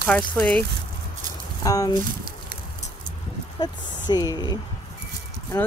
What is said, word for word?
parsley. Um, let's see.